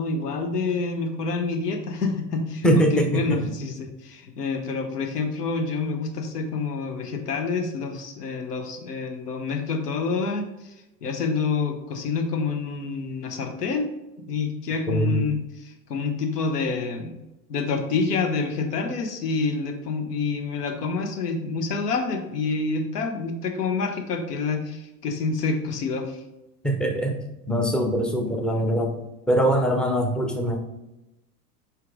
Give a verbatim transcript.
igual de mejorar mi dieta, aunque bueno, sí sé. Eh, pero por ejemplo, yo me gusta hacer como vegetales, los, eh, los, eh, los mezclo todo y a veces lo cocino como en una sartén y queda como un, como un tipo de, de tortilla de vegetales y, le pongo, y me la como eso y es muy saludable y está, está como mágico que, la, que sin ser cocido. No, súper, súper, la verdad. Pero bueno, hermano, escúchame.